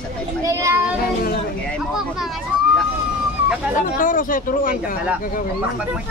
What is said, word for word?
Kaya mo ako. Toro sa turuan ka.